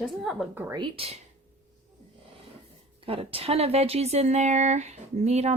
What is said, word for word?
Doesn't that look great? Got a ton of veggies in there, meat on